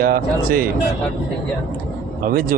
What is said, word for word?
છે હવે જો